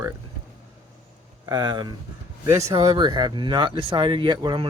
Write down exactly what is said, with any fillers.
it. Um, this, however, I have not decided yet what I'm going to